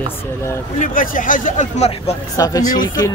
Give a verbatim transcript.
يا سلام، واللي بغى شي حاجه الف مرحبا. صافي هادشي